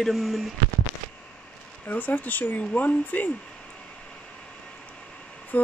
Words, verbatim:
Wait a minute. I also have to show you one thing.